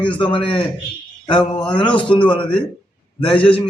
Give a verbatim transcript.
ఇస్తామని అనౌన్స్ వస్తుంది వాళ్ళది. దయచేసి